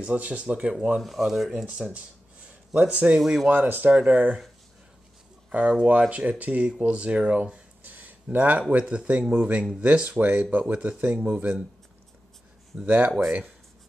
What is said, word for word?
Let's just look at one other instance. Let's say we want to start our our watch at t equals zero, not with the thing moving this way, but with the thing moving that way.